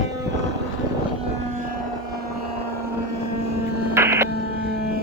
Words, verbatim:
(no speech)